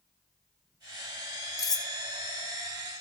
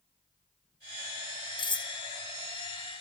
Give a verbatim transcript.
(no speech)